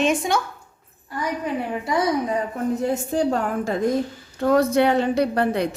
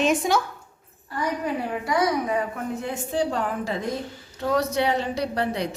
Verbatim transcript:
చేస్తున్నావు? అయిపోయినాయి బేట, ఇంకా కొన్ని చేస్తే బాగుంటుంది. రోజు చేయాలంటే ఇబ్బంది అవుతుంది.